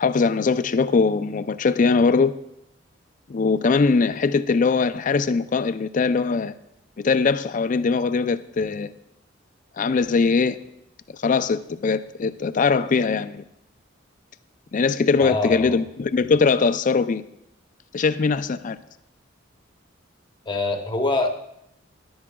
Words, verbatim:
حافظ على نظافة شباكه وماتشات ياما برضه. وكمان حتة اللي هو الحارس المقا... اللي بتاع اللي هو بتاع اللي لابسه حوالين دماغه دي بقت آه، عاملة زي إيه، خلاص ات- بقت ات- اتعرف بيها يعني. يعني ناس كتير بقت تجلده اه من كتر ما تأثروا بيه. أنت شايف مين أحسن حارس؟ آه، هو